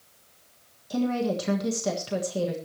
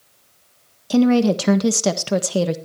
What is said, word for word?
Kinraid had turned his steps towards Hayter